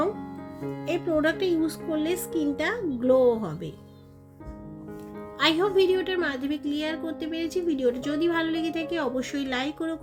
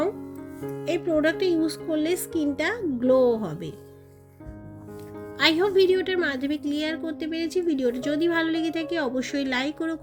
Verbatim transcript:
এই প্রোডাক্টটা ইউজ করলে স্কিনটা গ্লো হবে। আই হোপ ভিডিওটার মাধ্যমে ক্লিয়ার করতে পেরেছি। ভিডিওটা যদি ভালো লেগে থাকে অবশ্যই লাইক করো।